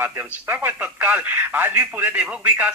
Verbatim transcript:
माध्यम से तब तत्काल आज भी पूरे देवभोग विकास